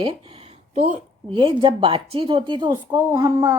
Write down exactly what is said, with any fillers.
तो ये जब बातचीत होती तो उसको हम